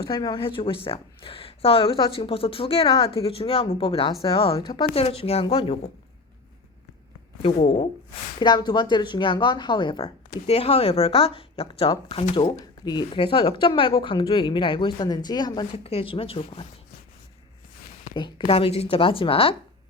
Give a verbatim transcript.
설명을 해주고 있어요. 그래서 여기서 지금 벌써 두 개나 되게 중요한 문법이 나왔어요. 첫 번째로 중요한 건 요거. 요거. 그 다음에 두 번째로 중요한 건 however. 이때 however가 역접, 강조. 그래서 역접 말고 강조의 의미를 알고 있었는지 한번 체크해주면 좋을 것 같아요. 네, 그 다음에 이제 진짜 마지막.